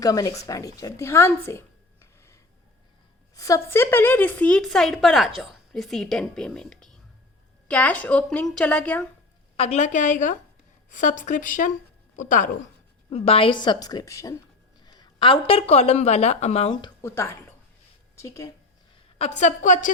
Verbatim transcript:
Income and expenditure. ध्यान से सबसे पहले रिसीट साइड पर आ जाओ, रिसीट एंड पेमेंट की। कैश ओपनिंग चला गया, अगला क्या आएगा, सब्सक्रिप्शन उतारो, बाय सब्सक्रिप्शन, आउटर कॉलम वाला अमाउंट उतार लो, ठीक है। अब सबको अच्छे